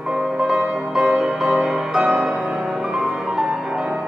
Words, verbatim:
(no speech)